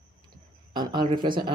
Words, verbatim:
and I'll refresh and